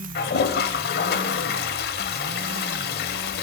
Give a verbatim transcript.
(no speech)